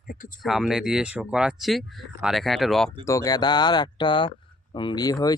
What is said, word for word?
সামনে দিয়ে শো করাচ্ছি। আর এখানে একটা রক্ত গেদার একটা ইয়ে হয়েছে।